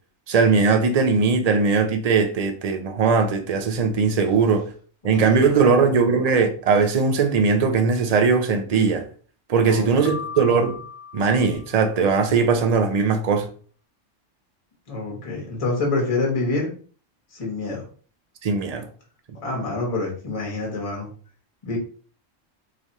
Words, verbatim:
O sea, el miedo a ti te limita, el miedo a ti te, te, te, no joda, te, te hace sentir inseguro. En cambio, el dolor yo creo que a veces es un sentimiento que es necesario sentir ya. Porque si tú no sientes dolor, maní, o sea, te van a seguir pasando las mismas cosas. Ok, entonces prefieres vivir sin miedo. Sin miedo. Ah, mano, pero es que imagínate, mano. vi-